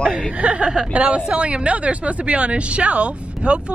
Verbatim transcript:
And I was telling him, no, they're supposed to be on his shelf. Hopefully